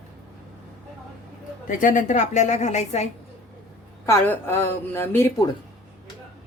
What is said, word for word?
त्याच्यानंतर आपल्याला घालायचं आहे काळं मिरपूड.